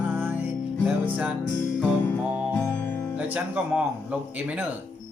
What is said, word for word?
แล้วฉันก็มองแล้วฉันก็มองลง A minor